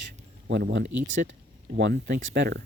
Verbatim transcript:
When one eats it, one thinks better.